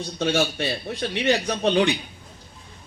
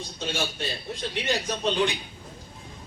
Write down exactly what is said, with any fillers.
ತಲೆಗಾಗುತ್ತೆ. ಬಹುಶಃ ನೀವೇ ಎಕ್ಸಾಂಪಲ್ ನೋಡಿ,